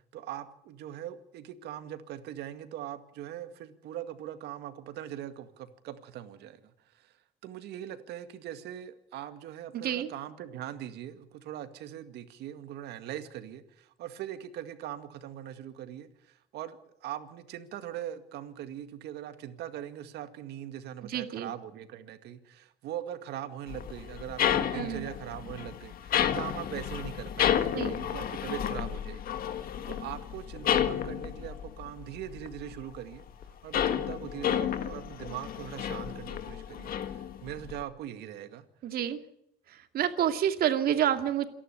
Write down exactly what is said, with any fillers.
तो आप जो है एक-एक काम जब करते जाएँगे तो आप जो है फिर पूरा का पूरा काम आपको पता नहीं चलेगा कब कब कब खत्म हो जाएगा। तो मुझे यही लगता है कि जैसे आप जो है अपने जी। थोड़ा काम पे ध्यान दीजिए, उसको थोड़ा अच्छे से देखिए, उनको थोड़ा एनालाइज़ करिए और फिर एक-एक करके काम को ख़त्म करना शुरू करिए। और आप अपनी चिंता थोड़ा कम करिए, क्योंकि अगर आप चिंता करेंगे उससे आपकी नींद, जैसे आपने जी, बताया, जी। ख़राब हो रही है कहीं न कहीं। वो अगर ख़राब होने लग गई, अगर आपकी दिनचर्या हुँ। ख़राब होने लग गई, तो काम आप वैसे ही नहीं कर पाएँगे, जी। आपकी तबीयत ख़राब हो जाएगी। तो आपको चिंता कम करने के लिए आपको काम धीरे, धीरे, धीरे शुरू करिए और अपनी चिंता को धीरे और अपने दिमाग को थोड़ा शांत करने की कोशिश करिए। मेरा सुझाव आपको यही रहेगा। जी, मैं कोशिश करूँगी जो आपने मुझ